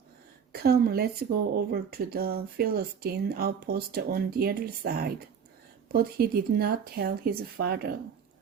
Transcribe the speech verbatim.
Come, let's go over to the Philistine outpost on the other side. But he did not tell his father.